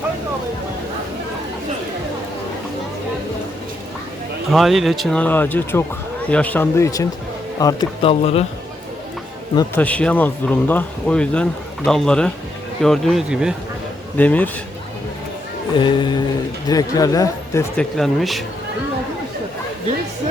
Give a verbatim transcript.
Haliyle çınar ağacı çok yaşlandığı için artık dallarını taşıyamaz durumda. O yüzden dalları gördüğünüz gibi demir e, direklerle desteklenmiş.